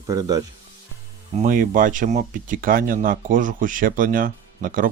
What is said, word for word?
передач. Ми бачимо підтікання на кожух щеплення на коробці